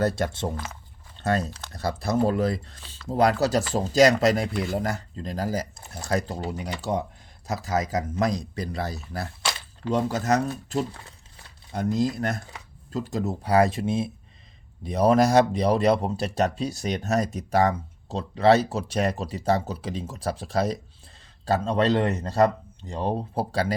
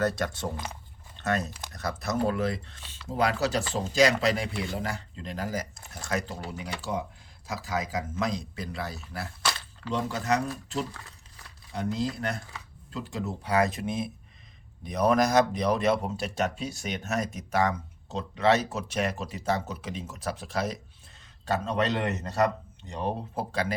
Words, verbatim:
ได้จัดส่งให้นะครับทั้งหมดเลยเมื่อวานก็จัดส่งแจ้งไปในเพจแล้วนะอยู่ในนั้นแหละใครตกหล่นยังไงก็ทักทายกันไม่เป็นไรนะรวมกระทั่งชุดอันนี้นะชุดกระดูกพายชุดนี้เดี๋ยวนะครับเดี๋ยวเดี๋ยวผมจะจัดพิเศษให้ติดตามกดไลค์กดแชร์กดติดตามกดกระดิ่งกด ซับสไครบ์ กันเอาไว้เลยนะครับเดี๋ยวพบกัน